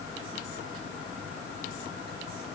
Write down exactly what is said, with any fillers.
(no speech)